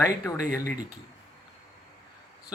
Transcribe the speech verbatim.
லைட்டோடைய LED key. So